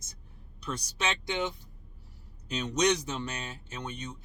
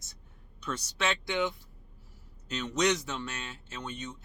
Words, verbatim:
perspective and wisdom, man. And when you